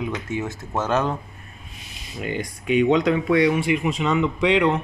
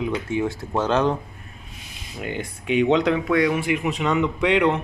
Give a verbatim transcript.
el gatillo este cuadrado, es que igual también puede aún seguir funcionando, pero